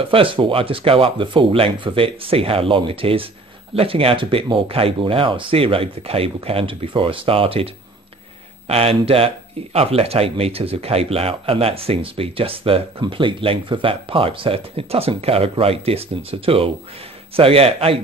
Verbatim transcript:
First of all, I'll just go up the full length of it, see how long it is. Letting out a bit more cable now. I've zeroed the cable counter before I started. And uh, I've let eight metres of cable out, and that seems to be just the complete length of that pipe. So it doesn't go a great distance at all. So yeah, eight